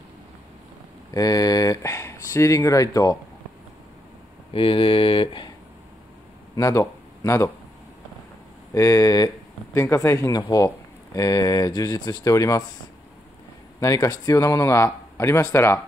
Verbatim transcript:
えー、シーリングライト、えー、などなど、えー、電化製品の方、えー、充実しております。何か必要なものがありましたら